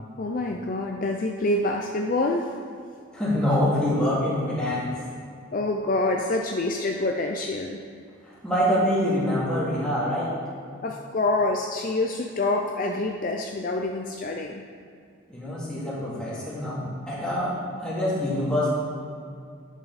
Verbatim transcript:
Oh my god, does he play basketball? No, we work in finance. Oh god, such wasted potential. By the way, you remember Riha, right? Of course, she used to top every test without even studying. You know, she's a professor now at a, I guess, university.